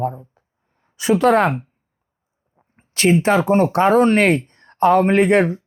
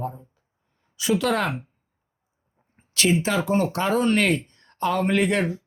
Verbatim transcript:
ভারত। সুতরাং চিন্তার কোনো কারণ নেই আওয়ামী লীগের